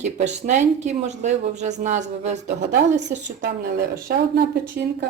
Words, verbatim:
Такі пишненькі, можливо, вже з назви ви здогадалися, що там не лише одна печінка,